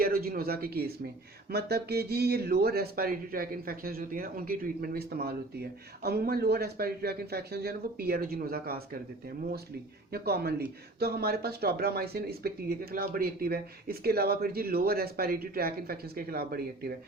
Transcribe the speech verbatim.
एरोजिनोजा के केस में, मतलब कि जी ये लोअर रेस्पिरेटरी ट्रैक इन्फेक्शन होती है ना उनकी ट्रीटमेंट में इस्तेमाल होती है। अमूमन लोअर रेस्पिरेटरी ट्रैक इन्फेक्शन जो है ना वो पी एरोजिनोजा काज कर देते हैं मोस्टली या कॉमनली। तो हमारे पास स्ट्रोब्रामाइसिन इस बैक्टीरिया के खिलाफ बड़ी एक्टिव है। इसके अलावा फिर जी लोअर रेस्पिरेटरी ट्रैक इन्फेक्शन के खिलाफ बड़ी एक्टिव है।